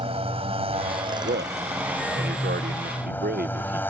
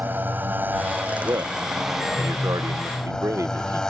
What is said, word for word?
Yeah, I will tell you, it's very easy.